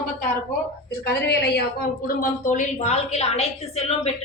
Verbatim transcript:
குடும்பத்தாருக்கும் திரு கதிரவேல் ஐயாவுக்கும் குடும்பம் தொழில் வாழ்க்கையில் அனைத்து செல்வம் பெற்று